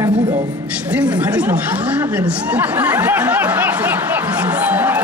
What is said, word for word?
Hut auf. Stimmt, du hattest noch Haare. Das stimmt.